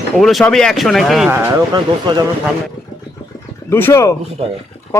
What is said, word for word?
ওগুলো সবই একশো নাকি? হ্যাঁ, ওখানে দুশো যেমন সামনে দুশো দুশো টাকা।